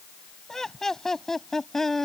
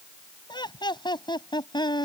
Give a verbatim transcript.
(no speech)